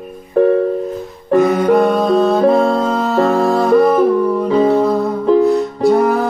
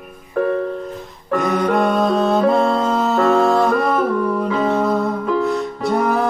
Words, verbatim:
तेरा